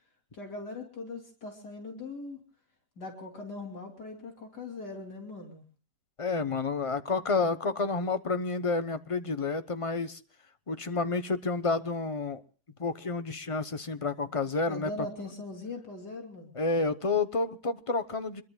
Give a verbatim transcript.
Que a galera toda tá saindo do, da Coca normal pra ir pra Coca Zero, né, mano? É, mano, a Coca, a Coca normal pra mim ainda é minha predileta, mas ultimamente eu tenho dado um, um pouquinho de chance assim pra Coca Zero, Tá né? dando Pra, atençãozinha pra zero, mano? é, eu tô, tô, tô trocando de